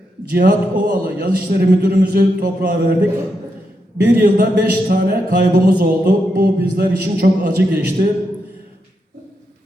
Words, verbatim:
Cihat Ovalı Yazışları Müdürümüzü toprağa verdik. Bir yılda beş tane kaybımız oldu. Bu bizler için çok acı geçti.